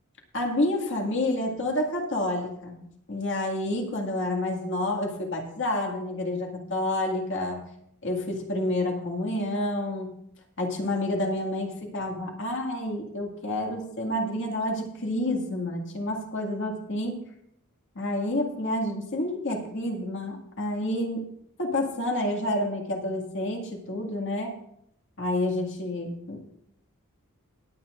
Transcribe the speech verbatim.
A minha família é toda católica. E aí, quando eu era mais nova, eu fui batizada na igreja católica, eu fiz primeira comunhão. Aí tinha uma amiga da minha mãe que ficava, ai, eu quero ser madrinha dela de crisma. Tinha umas coisas assim. Aí eu falei, ah, gente, não sei nem o que é crisma. Aí foi passando, aí eu já era meio que adolescente e tudo, né? Aí a gente